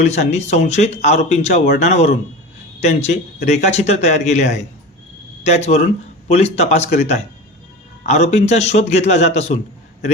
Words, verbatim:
पोलिसांनी संशयित आरोपींच्या वर्णनावरून त्यांचे रेखाचित्र तयार केले आहे। त्याचवरून पोलीस तपास करीत आहेत। आरोपींचा शोध घेतला जात असून